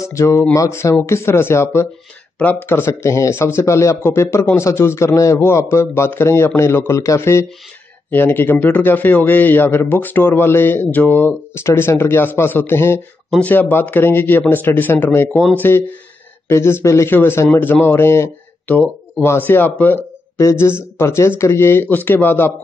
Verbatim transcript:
जो मार्क्स हैं वो किस तरह से आप प्राप्त कर सकते हैं। सबसे पहले आपको पेपर कौन सा चूज़ करना है वो आप बात करेंगे अपने लोकल कैफ़े यानी कि कंप्यूटर कैफ़े हो गए या फिर बुक स्टोर वाले जो स्टडी सेंटर के आसपास होते हैं, उनसे आप बात करेंगे कि अपने स्टडी सेंटर में कौन से पेजेस पे लिखे हुए असाइनमेंट जमा हो रहे हैं, तो वहाँ से आप पेजेस परचेज करिए। उसके बाद आपको